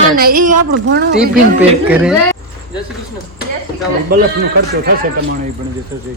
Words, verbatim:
ના ના ઈ આપણું ભણો ટિફિન પેક કરે જય શ્રી કૃષ્ણ બલફ નો ખર્ચો થશે તમારો એ પણ જે થશે